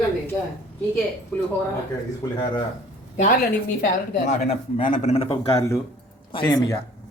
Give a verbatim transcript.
గారెలు మీ ఫేవరెట్ గారెలు. మేనపప్పు గారెలు, సేమియా